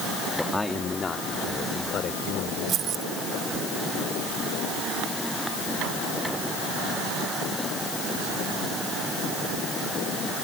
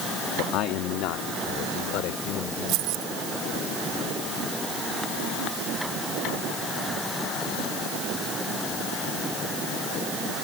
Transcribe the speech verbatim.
I am not but a human being.